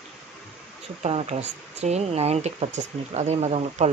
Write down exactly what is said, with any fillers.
சூப்பரான colours. Three நைன்ட்டிக்கு purchase பண்ணிக்கலாம். அதே மாதிரி உங்களுக்கு பல்லு